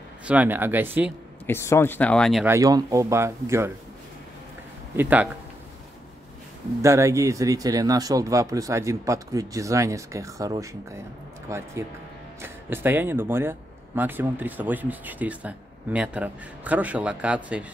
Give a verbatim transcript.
С вами Агаси из солнечной Алании, район Оба-Гёль. Итак, дорогие зрители, нашел два плюс один под ключ, дизайнерская, хорошенькая квартирка. Расстояние до моря максимум триста восемьдесят — четыреста метров. В хорошей локации.